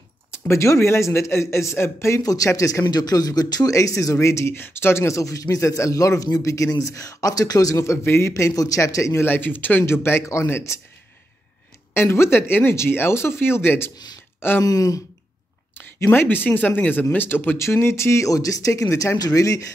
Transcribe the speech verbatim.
But you're realizing that as a painful chapter is coming to a close, we've got two aces already starting us off, which means that's a lot of new beginnings. After closing off a very painful chapter in your life, you've turned your back on it. And with that energy, I also feel that um, you might be seeing something as a missed opportunity, or just taking the time to really